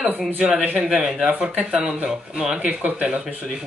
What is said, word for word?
funziona decentemente, la forchetta non troppo. No, anche il coltello ha smesso di funzionare.